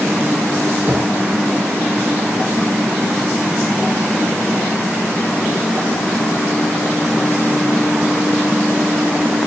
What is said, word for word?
(no speech)